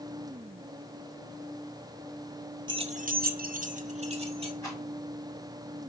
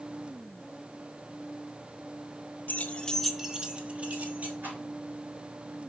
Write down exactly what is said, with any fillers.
(no speech)